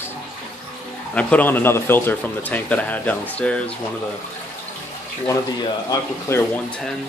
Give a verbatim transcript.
And I put on another filter from the tank that I had downstairs, one of the one of the uh, Aqua Clear one ten.